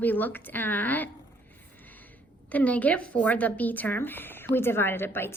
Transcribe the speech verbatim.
We looked at the negative four, the b term. We divided it by